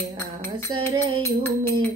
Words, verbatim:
आसरयुमे